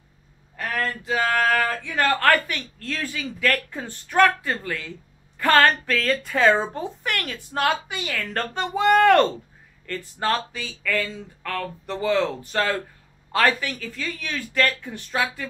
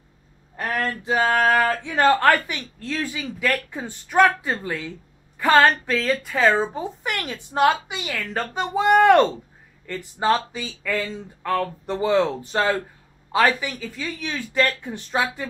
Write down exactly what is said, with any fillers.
And, uh, you know, I think using debt constructively can't be a terrible thing. It's not the end of the world. It's not the end of the world. So I think if you use debt constructively,